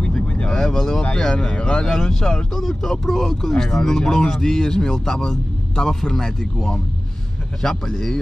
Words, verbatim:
É, valeu a pena. Agora já não sabes. Quando é que está pronto? Quando isto demorou uns dias, meu, ele estava frenético o homem. Já palhei.